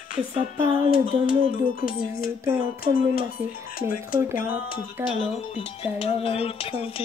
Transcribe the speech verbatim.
Et ça parle dans nos dos que je suis pas en train de me masser. Mais regarde, tout à l'heure, tout à l'heure, elle